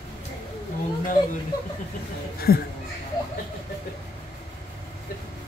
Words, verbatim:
Huwag na, good.